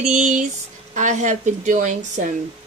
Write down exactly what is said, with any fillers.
Ladies, I have been doing some